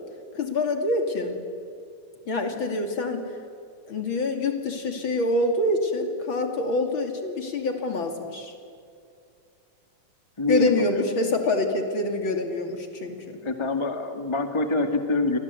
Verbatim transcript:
Kız bana diyor ki ya işte diyor sen diyor yurt dışı şeyi olduğu için, kartı olduğu için bir şey yapamazmış. Göremiyormuş, hesap hareketlerimi göremiyormuş çünkü. Hesaba, banka hareketlerini